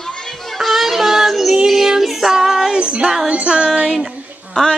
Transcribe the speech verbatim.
I'm a medium-sized Valentine. I'm